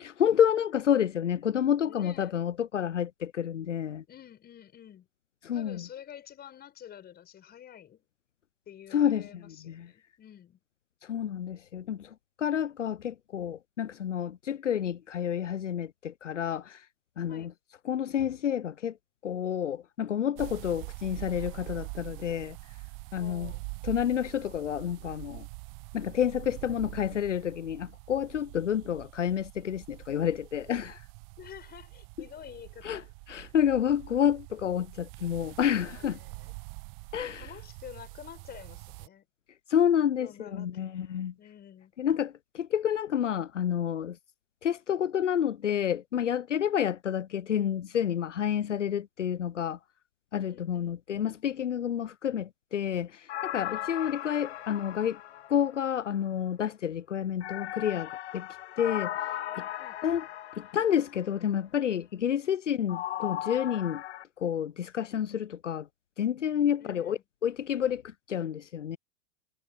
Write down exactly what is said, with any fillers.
ほんとはなんかそうですよね。子供とかも多ね。分音から入ってくるんで。うんうんうん。そう。多分それが一番ナチュラルだし、早いって言われそうですよね。ますよね。うん。そうなんですよ。でもそっからが結構、なんかその塾に通い始めてから、あはい。の、そこの先生が結構、なんか思ったことを口にされる方だったので、あの、おお。隣の人とかがなんかあの、なんか添削したもの返される時に、あ、ここはちょっと文法が壊滅的ですねとか言われてて、ひどい言い方。なんか、わ、怖っとか思っちゃって、もう。ねえ。楽しくなくなっちゃいますね。そうなんですよそうなると。ね。うん。で、なんか結局なんかまあ、あの、テストごとなので、まあ、ややればやっただけ点数にまあ反映されるっていうのがあるとうんうん。思うので、まあ、スピーキングも含めて、なんか一応リクエあの、学校があの、出してるリクエアメントはクリアができて、行っはい。た行ったんですけど、でもやっぱりイギリス人とじゅうにんこうディスカッションするとか、全然やっぱりおい置いてきぼり食っちゃうんですよね。